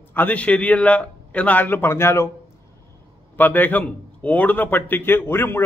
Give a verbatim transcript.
അത് ശരിയല്ല എന്ന് ആരെങ്കിലും പറഞ്ഞാലോ? അപ്പം അദ്ദേഹം ഓടുന്ന പട്ടിക്ക് ഒരു മുഴ